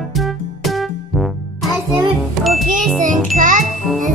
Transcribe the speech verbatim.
I said cookies and cups.